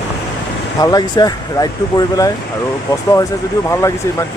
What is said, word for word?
ভাল লাগিছে ৰাইডটো কৰি পেলাই আৰু কষ্ট হৈছে যদিও ভাল লাগিছে ইমান